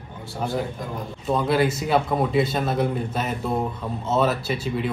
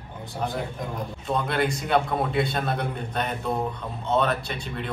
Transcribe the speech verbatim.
और सब्सक्राइब करवा दो। तो अगर इसी आपका मोटिवेशन अगर मिलता है तो हम और अच्छी अच्छी वीडियो